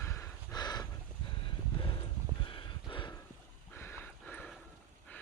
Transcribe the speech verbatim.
(no speech)